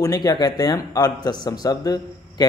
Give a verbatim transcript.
उन्हें क्या कहते हैं हम? अर्ध तत्सम शब्द